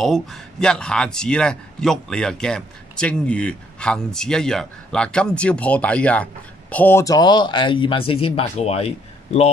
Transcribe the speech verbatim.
好一下子咧喐你又驚，正如恒指一樣。嗱，今朝破底㗎，破咗誒二萬四千八個位。